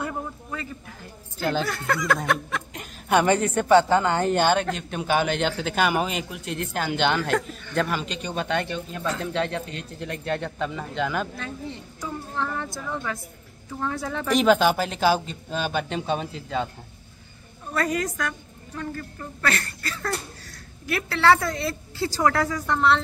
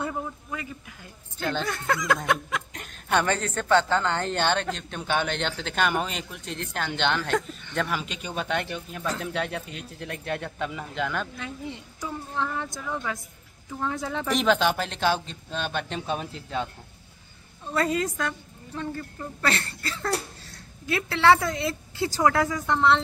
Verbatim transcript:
बहुत गिफ्ट है। चला हमें जिसे पता ना है यार गिफ्ट हम का ले जाते देखा हम ये कुछ चीज़ से अनजान है। जब हमके क्यों बताए क्योंकि यहाँ बर्थडे में जाए जाते ये चीज़ लग जाए जाते तब ना हम जाना। नहीं तुम वहाँ चलो बस तुम वहाँ चला ये बताओ पहले का गिफ्ट बर्थडे में कौन चीज़ जाता वही सब गिफ्ट गिफ्ट ला तो एक ही छोटा सा सामान